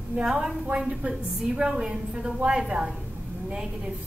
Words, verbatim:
Now I'm going to put zero in for the y value, negative